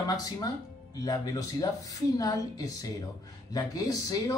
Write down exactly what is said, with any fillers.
máxima, la velocidad final es cero. La que es cero